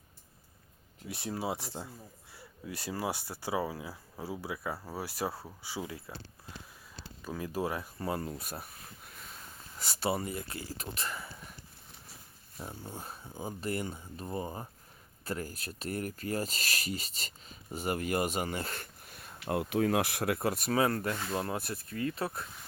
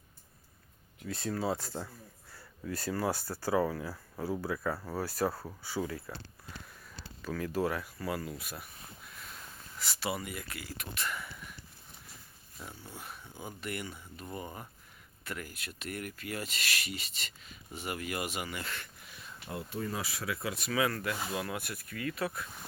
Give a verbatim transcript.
вісімнадцяте травня. Рубрика в гостях у Шурика. Помідори Мануса. Стан який тут. Ну, один, два, три, чотири, п'ять, шість зав'язаних. А отой наш рекордсмен, де дванадцять квіток.